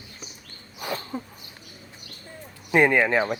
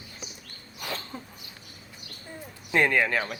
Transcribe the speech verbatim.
เนี่ยเนี่ยเนี่ยมา